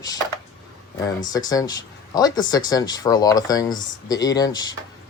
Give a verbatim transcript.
and six inch. I like the six inch for a lot of things. The eight inch,